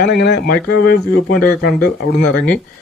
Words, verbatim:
ഞാനങ്ങനെ microwave view point ഒക്കെ കണ്ട് അവിടെ നിന്ന് ഇറങ്ങി